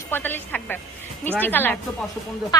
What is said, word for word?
পঁয়তাল্লিশ থাকবে মিষ্টি কালার পাঁচশো পঞ্চাশ